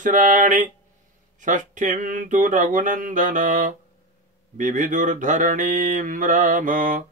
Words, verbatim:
श्राणि षष्ठीं तु रघुनन्दन बिभिदुर्धरणीं राम